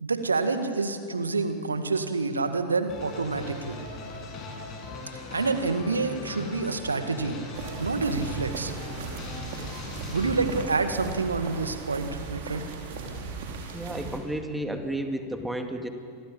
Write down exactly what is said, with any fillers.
The challenge is choosing consciously rather than automatically. And an M B A should be a strategy, not a reflex. Would you like to add something on this point? Yeah, I completely agree with the point you just